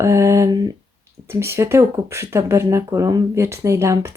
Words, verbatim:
tym światełku przy tabernakulum, wiecznej lampce,